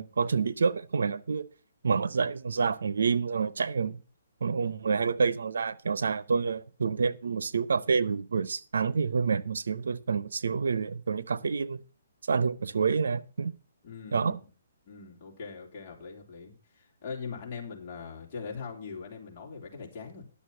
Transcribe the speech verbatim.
có chuẩn bị trước ấy, không phải là cứ mở mắt dậy xong ra phòng gym xong rồi chạy mười hai mươi cây xong ra kéo dài. Tôi dùng thêm một xíu cà phê buổi, buổi sáng thì hơi mệt một xíu, tôi cần một xíu về kiểu như caffeine, sau ăn thêm quả chuối này. Ừ. Đó. Ừ, ok ok hợp lý hợp lý. Ờ, nhưng mà anh em mình là chơi thể thao nhiều, anh em mình nói về mấy cái này chán rồi.